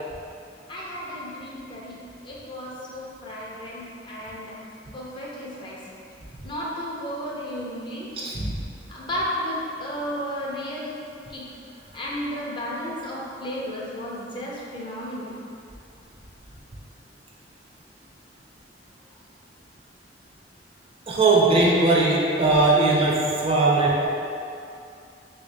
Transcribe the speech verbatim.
I had a green curry. It was so fragrant and perfectly spiced. Not too overwhelming, but with a real kick. And the balance of flavors was just phenomenal. Oh, green curry uh, is my favorite.